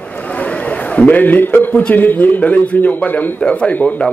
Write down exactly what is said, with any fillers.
mais li ëpp ci nit ñi danañ fi ñëw ba dem te fay ko daa